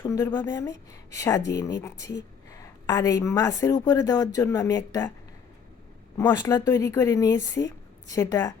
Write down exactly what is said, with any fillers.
সুন্দরভাবে আমি সাজিয়ে নিচ্ছি। আর এই মাছের উপরে দেওয়ার জন্য আমি একটা মশলা তৈরি করে নিয়েছি, সেটা